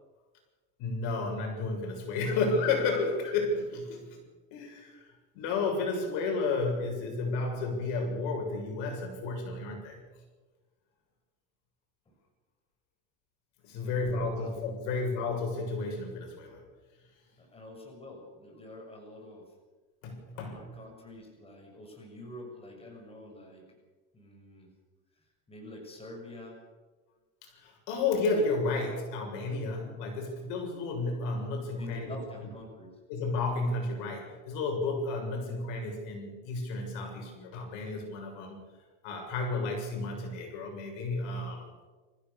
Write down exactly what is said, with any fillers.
No, I'm not doing Venezuela. No, Venezuela is, is about to be at war with the U S, unfortunately, aren't they? It's a very volatile, very volatile situation in Venezuela. And also, well, th- there are a lot of other countries, like also in Europe, like I don't know, like mm, maybe like Serbia. Oh yeah, you're right. Albania, like this, those little um, nooks and The, the crannies. Balkan countries. It's a Balkan country, right? There's little book uh, nooks and crannies in Eastern and Southeastern Europe. Albania is one of them. Uh, probably would like to see Montenegro, maybe. Um,